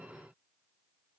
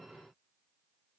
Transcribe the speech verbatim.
(no speech)